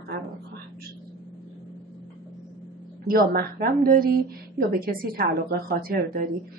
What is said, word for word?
قرار خواهد شد. یا محرم داری یا به کسی تعلق خاطر داری.